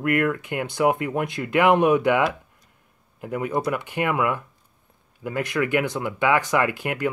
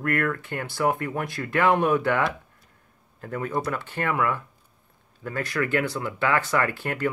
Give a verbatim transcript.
rear cam selfie. Once you download that, and then we open up camera, then make sure again it's on the back side. It can't be on